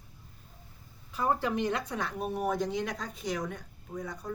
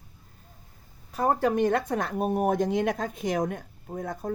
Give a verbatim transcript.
เขาจะมีลักษณะงงๆอย่างนี้นะคะเคลเนี่ยเวลาเขา